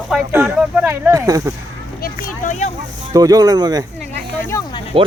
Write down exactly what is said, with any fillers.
คอยจอดรถบ่ได้เลยเอฟซีตัวยงตัวยงนั่นบ่แม่นั่นล่ะตัวยงนั่นน่ะ